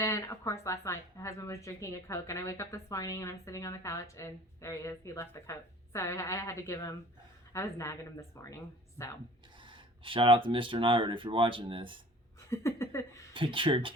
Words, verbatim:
Then, of course, last night, my husband was drinking a Coke, and I wake up this morning, and I'm sitting on the couch, and there he is. He left the Coke. So I, I had to give him, I was nagging him this morning, so. Shout out to Mister Nyrod if you're watching this. Pick your